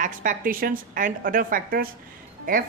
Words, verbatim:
expectations and other factors. F